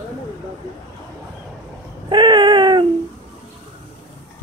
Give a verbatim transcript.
(no speech)